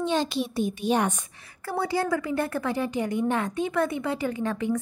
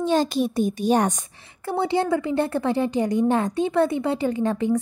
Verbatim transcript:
menyakiti Tias. Kemudian berpindah kepada Delina. Tiba-tiba Delina pingsan.